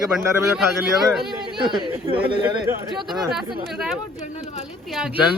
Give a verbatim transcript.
भंडारे में जो खा के लिया मैं जो तुम्हें राशन मिल रहा है वो जनरल वाले त्यागी